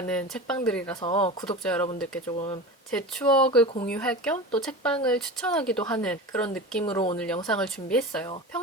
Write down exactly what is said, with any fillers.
하는 책방들이라서 구독자 여러분들께 조금 제 추억을 공유할 겸 또 책방을 추천하기도 하는 그런 느낌으로 오늘 영상을 준비했어요.